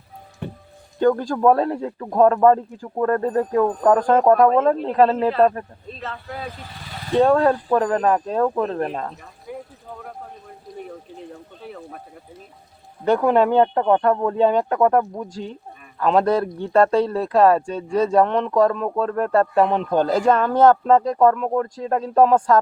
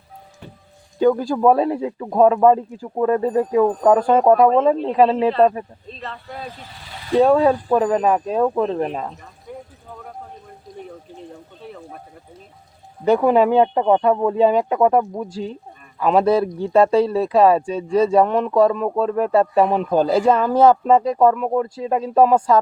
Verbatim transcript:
কেউ কিছু বলেনি যে একটু ঘর বাড়ি কিছু করে দেবে? কেউ কারোর সঙ্গে কথা বলেননি এখানে নেতা ফেতা? কেউ হেল্প করবে না, কেউ করবে না। দেখুন আমি একটা কথা বলি, আমি একটা কথা বুঝি, আমাদের গীতাতেই লেখা আছে যে যেমন কর্ম করবে তার তেমন ফল। এই যে আমি আপনাকে কর্ম করছি এটা কিন্তু আমার